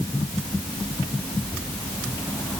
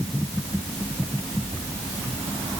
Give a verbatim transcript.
(no speech)